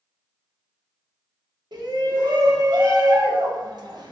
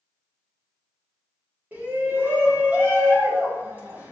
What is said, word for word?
(no speech)